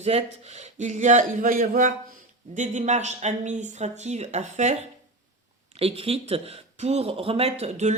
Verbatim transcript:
vous êtes, il, y a, il va y avoir des démarches administratives à faire, écrites, pour remettre de